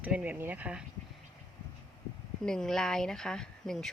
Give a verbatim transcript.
จะเป็นแบบนี้นะคะหนึ่งลายนะคะหนึ่ง